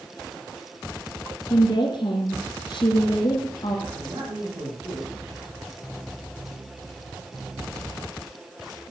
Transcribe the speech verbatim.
In day came, she related of